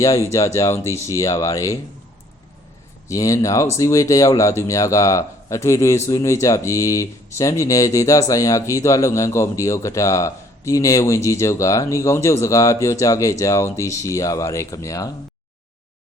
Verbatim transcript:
ရယူကြကြောင်းသိရှိရပါတယ်။ယင်းနောက်စည်းဝေးတက်ရောက်လာသူများကအထွေထွေဆွေးနွေးကြပြီးရှမ်းပြည်နယ်ဒေသဆိုင်ရာခီးသွွားလုပ်ငန်းကော်မတီဥက္ကဋ္ဌပြည်နယ်ဝန်ကြီးချုပ်ကနှီးကုန်းချုပ်စကားပြောကြားခဲ့ကြောင်းသိရှိရပါတယ်ခင်ဗျာ။